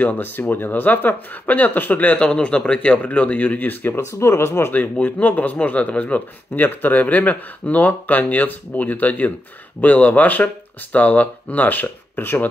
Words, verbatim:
сделано сегодня на завтра. Понятно, что для этого нужно пройти определенные юридические процедуры. Возможно, их будет много, возможно, это возьмет некоторое время, но конец будет один. Было ваше, стало наше. Причем